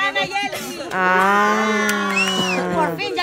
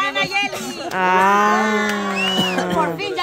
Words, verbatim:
Ana Yeli. Ah. Por fin ya